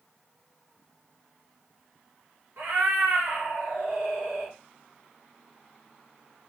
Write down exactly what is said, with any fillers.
(no speech)